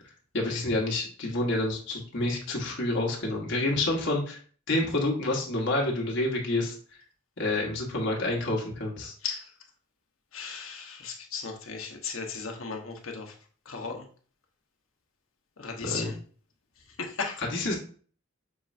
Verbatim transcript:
Ja, aber die sind ja nicht die wurden ja dann so so mäßig zu früh rausgenommen. Wir reden schon von den Produkten, was du normal, wenn du in Rewe gehst, äh, im Supermarkt einkaufen kannst. Was gibt's noch? Ich zähle jetzt die Sachen in meinem Hochbeet auf. Karotten, Radieschen. Äh, Radieschen ist